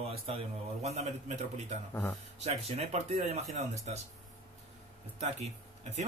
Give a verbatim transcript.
al estadio nuevo, al Wanda Metropolitano. Ajá. O sea que si no hay partido, ya imagina dónde estás. Está aquí. Encima